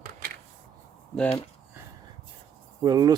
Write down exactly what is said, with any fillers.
then we'll lose